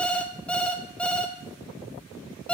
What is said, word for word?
(no speech)